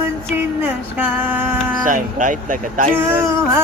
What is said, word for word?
Shine bright like a diamond.